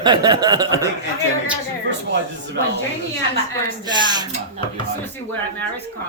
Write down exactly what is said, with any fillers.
I think, okay, okay, okay. First of all, I just about. When Janie and, and uh, Susie were at Mary's car,